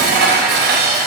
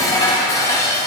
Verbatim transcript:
(no speech)